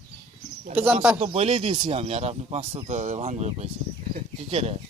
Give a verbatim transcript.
তো জানতা তো বলেই দিয়েছি আমি, আর আপনি পাঁচশো তো ভাঙবে কইছে কি করে।